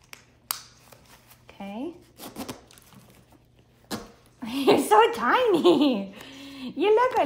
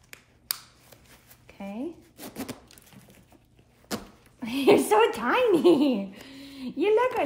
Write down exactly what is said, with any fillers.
Okay. You're so tiny. You look